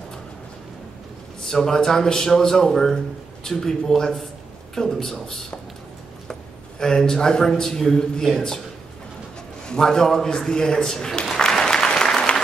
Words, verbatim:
So by the time the show is over, two people have killed themselves. And I bring to you the answer. My dog is the answer.